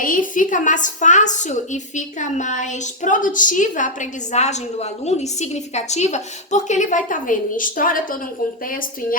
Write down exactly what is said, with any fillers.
Aí fica mais fácil e fica mais produtiva a aprendizagem do aluno e significativa, porque ele vai estar vendo em história todo um contexto, em